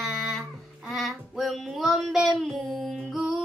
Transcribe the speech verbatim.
Wemuombe Mungu.